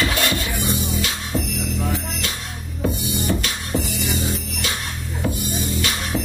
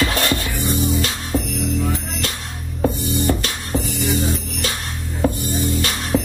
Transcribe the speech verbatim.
(no speech)